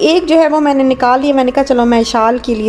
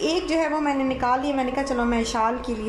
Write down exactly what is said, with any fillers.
एक जो है वो मैंने निकाल लिया। मैंने कहा चलो मैं इशाल के लिए